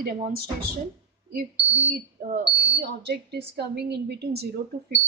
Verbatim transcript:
demonstration. If the uh, any object is coming in between zero to fifty,